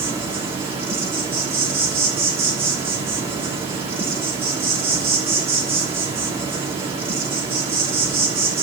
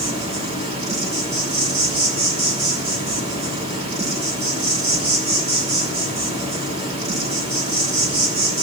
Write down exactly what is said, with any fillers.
(no speech)